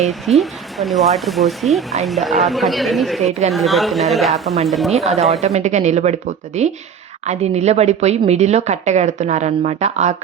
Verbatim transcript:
వేసి కొన్ని వాటర్ పోసి అండ్ ఆ కట్టెని స్ట్రైట్గా నిలబెడుతున్నారు వేప మండలిని. అది ఆటోమేటిక్గా నిలబడిపోతుంది. అది నిలబడిపోయి మిడిల్లో కట్ట కడుతున్నారనమాట. ఆ